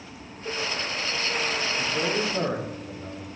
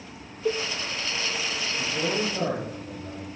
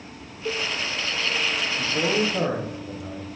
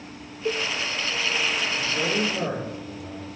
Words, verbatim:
Very sorry.